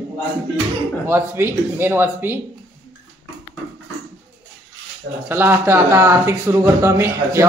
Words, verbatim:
वाजपी main वाजपी. चला आता आता आर्थिक सुरू करतो आम्ही.